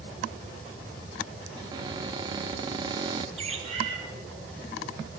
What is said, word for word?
(no speech)